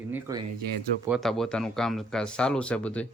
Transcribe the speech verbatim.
નીકળીને જે જો પોતા બોતાનું કામ ચાલુ છે બધું